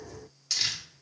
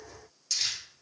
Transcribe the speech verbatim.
(no speech)